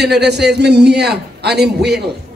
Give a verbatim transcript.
You know, they say it's me, Mia, and him will.